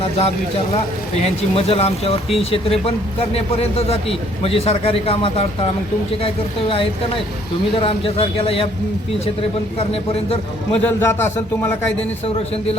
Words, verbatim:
जाब विचारला तर ह्यांची मजल आमच्यावर तीनशे त्रेपन्न करण्यापर्यंत जाती, म्हणजे सरकारी कामात अडथळा. मग तुमचे काय कर्तव्य आहेत का नाही? तुम्ही जर आमच्यासारख्याला या तीनशे त्रेपन्न करण्यापर्यंत जर मजल जात असेल, तुम्हाला कायद्याने संरक्षण दिलं